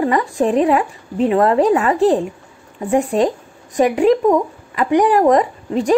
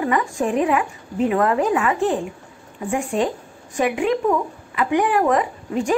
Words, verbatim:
शरीरात भिनवावे लागेल. जसे षड्रिपू आपल्यावर विजय